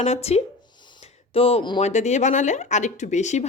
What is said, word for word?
বানাচ্ছি। তো ময়দা দিয়ে বানালে আর একটু বেশি